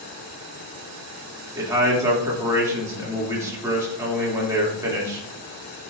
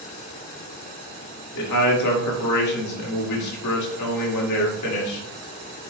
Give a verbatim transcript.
It hides our preparations and will be dispersed only when they are finished.